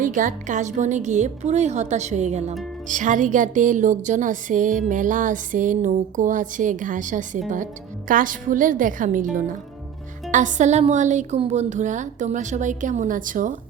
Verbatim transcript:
সারিঘাট কাশবনে গিয়ে পুরোই হতাশ হয়ে গেলাম। সারিঘাটে লোকজন আছে, মেলা আছে, নৌকো আছে, ঘাস আছে, বাট কাশফুলের দেখা মিলল না। আসসালামু আলাইকুম বন্ধুরা, তোমরা সবাই কেমন আছো?